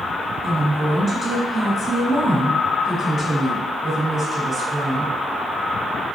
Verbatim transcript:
And I'm going to take Patsy along, he continued with a mischievous grin.